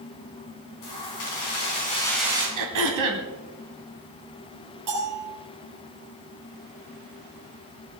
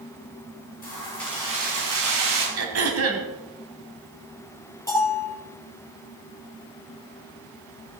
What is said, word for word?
(no speech)